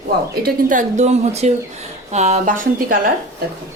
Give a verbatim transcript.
Wow, এটা কিন্তু একদম হচ্ছে বাসন্তী কালার। দেখো